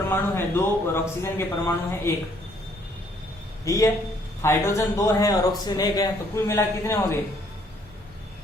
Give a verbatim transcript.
परमाणु है दो और ऑक्सीजन के परमाणु है एक, ठीक है। हाइड्रोजन दो है और ऑक्सीजन एक है, तो कुल मिला कितने हो गए